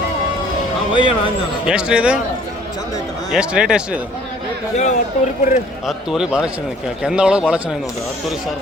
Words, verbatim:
ಎಷ್ಟು ರೀ ಇದು? ಎಷ್ಟು ರೇಟ್ ಎಷ್ಟು ರೀ ಇದು? ಹತ್ತುವರೆ ಭಾಳ ಚೆನ್ನಾಗಿ ಕೆಂದ ಒಳಗೆ ಭಾಳ ಚೆನ್ನಾಗಿ ನೋಡ್ರಿ. ಹತ್ತುವರೆ ಸಾವಿರ